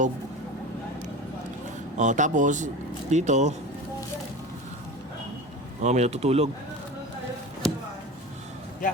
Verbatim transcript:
Oh, tapos dito oh, may natutulog.